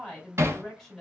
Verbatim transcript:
in the direction